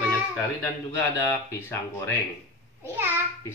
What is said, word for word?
banyak sekali dan juga ada pisang goreng. Iya.